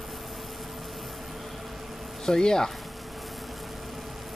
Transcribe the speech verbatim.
So yeah,